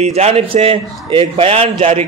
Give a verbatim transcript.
की जानिब से एक बयान जारी